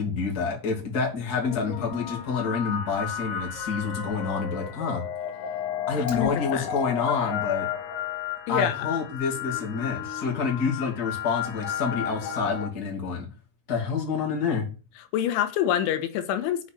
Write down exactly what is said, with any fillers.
do that. If that happens out in public, just pull out a random bystander that sees what's going on and be like, huh, I have no idea what's going on, but yeah. I hope this, this, and this. So it kind of gives you like the response of like somebody outside looking in going, the hell's going on in there? Well, you have to wonder because sometimes